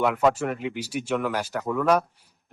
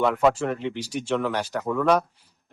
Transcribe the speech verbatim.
Unfortunately বৃষ্টির জন্য ম্যাচটা হলো না।